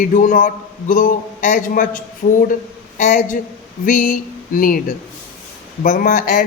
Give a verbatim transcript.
We do not grow as much food as we need. Burma and